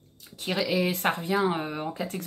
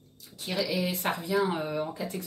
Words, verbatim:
qui, et ça revient euh, en catégorie